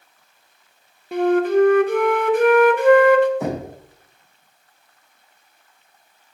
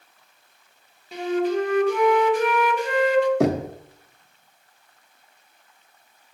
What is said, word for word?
(no speech)